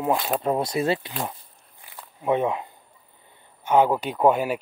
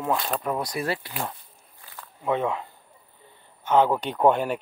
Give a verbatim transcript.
Vou mostrar pra vocês aqui, ó. Olha, ó. A água que correndo aqui.